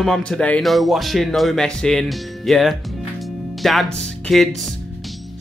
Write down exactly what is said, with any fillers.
Mum today, no washing, no messing, yeah. Dads, kids,